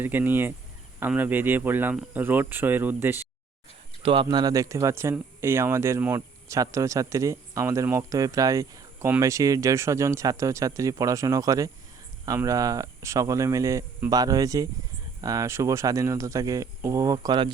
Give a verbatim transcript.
এদেরকে নিয়ে আমরা বেরিয়ে পড়লাম রোড শোয়ের উদ্দেশ্যে। তো আপনারা দেখতে পাচ্ছেন এই আমাদের মোট ছাত্রছাত্রী, আমাদের মক্তবে প্রায় কম বেশি দেড়শো জন ছাত্রছাত্রী পড়াশুনো করে। আমরা সকলে মিলে বার হয়েছি শুভ স্বাধীনতাকে উপভোগ করার